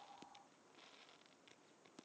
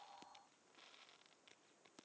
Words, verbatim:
(no speech)